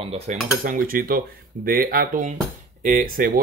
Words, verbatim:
Cuando hacemos el sandwichito de atún, eh, cebolla.